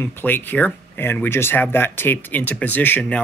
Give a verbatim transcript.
plate here, and we just have that taped into position now.